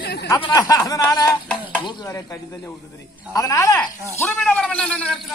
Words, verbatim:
அதனால ஊக்கு வேற தண்ணி தண்ணி ஊத்துறீ. அதனால குடும்பிட வரம் என்ன